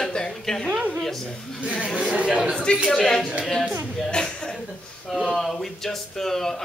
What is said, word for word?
There. Mm-hmm. Yes. Yes. Yes. Yes. Yes. Uh, we just. Uh,